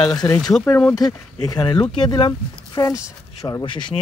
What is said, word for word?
গাছের এই ঝোপের মধ্যে এখানে লুকিয়ে দিলাম ফ্রেন্ডস। সর্বশেষ নিয়ে